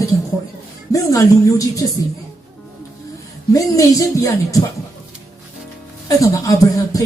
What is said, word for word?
can call it. Milna Lumuji Pissy. Men nation be any trouble. I come Abraham.